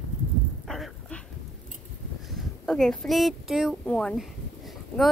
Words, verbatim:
Okay, three, two, one.